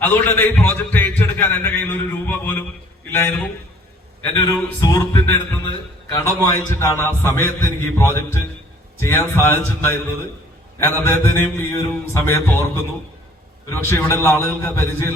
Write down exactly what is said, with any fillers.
അതുകൊണ്ട് തന്നെ ഈ പ്രോജക്റ്റ് ഏറ്റെടുക്കാൻ എന്റെ കയ്യിൽ ഒരു രൂപ പോലും ഇല്ലായിരുന്നു. എന്റെ ഒരു സുഹൃത്തിന്റെ അടുത്തുനിന്ന് കടം വാങ്ങിച്ചിട്ടാണ് ആ സമയത്ത് എനിക്ക് ഈ പ്രോജക്റ്റ് ചെയ്യാൻ സാധിച്ചിട്ടുണ്ടായിരുന്നത്. ഞാൻ അദ്ദേഹത്തിനെയും ഈ ഒരു സമയത്ത് ഓർക്കുന്നു. ഒരുപക്ഷെ ഇവിടെയുള്ള ആളുകൾക്ക് പരിചയം